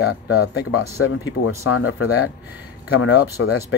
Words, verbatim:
got uh, I think about seven people have signed up for that coming up, so that's